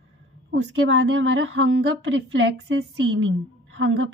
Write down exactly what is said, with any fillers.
उसके बाद है हमारा hung up reflex is सीनिंग। Hung up